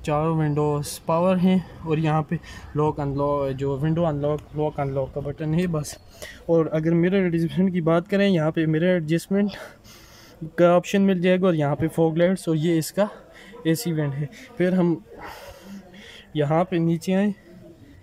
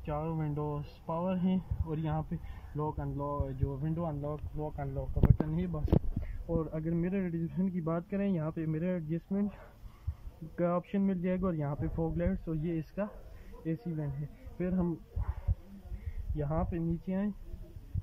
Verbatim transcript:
चारों Windows power हैं और यहाँ पे लॉक अनलॉक जो विंडो अनलॉक लॉक अनलॉक का बटन है बस। और अगर मिरर एडजस्टमेंट की बात करें, यहाँ पे मिरर एडजस्टमेंट का ऑप्शन मिल जाएगा और यहाँ पे फॉग लाइट्स और ये इसका एसी वेंट है। फिर हम यहाँ पे नीचे आए,